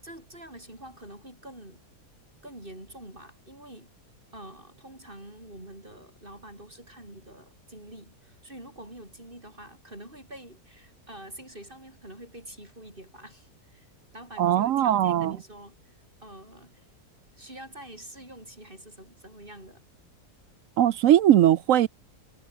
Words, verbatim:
这这样的情况可能会更更严重吧，因为呃，通常我们的老板都是看你的经历，所以如果没有经历的话，可能会被呃薪水上面可能会被欺负一点吧。老板就有条件跟你说，呃，需要在试用期还是什么什么样的。哦，所以你们会